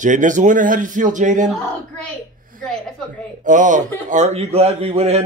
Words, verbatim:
Jaden is the winner. How do you feel, Jaden? Oh, great. Great. I feel great. Oh, aren't you glad we went ahead